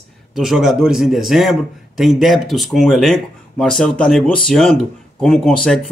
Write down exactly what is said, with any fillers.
dos jogadores em dezembro, tem débitos com o elenco. O Marcelo está negociando como consegue